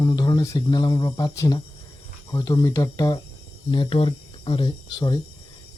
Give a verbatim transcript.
কোনো ধরনের সিগন্যাল আমরা পাচ্ছি না, হয়তো মিটারটা নেটওয়ার্ক আরে সরি